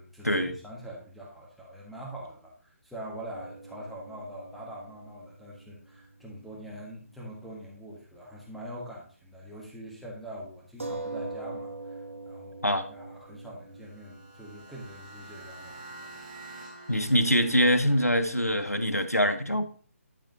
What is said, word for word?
就是想起来比较好笑，也蛮好的吧。虽然我俩吵吵闹闹、打打闹闹的，但是这么多年这么多年过去了，还是蛮有感情的。尤其现在我经常不在家嘛，然后我们俩很少能见面，就是更珍惜这段感情。你你姐姐现在是和你的家人比较